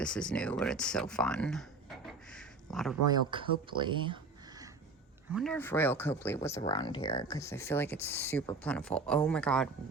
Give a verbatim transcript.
This is new, but it's so fun. A lot of Royal Copley. I wonder if Royal Copley was around here, because I feel like it's super plentiful. Oh my god.